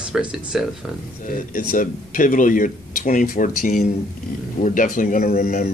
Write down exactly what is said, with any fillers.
express itself. And it's a pivotal year, twenty fourteen. We're definitely going to remember.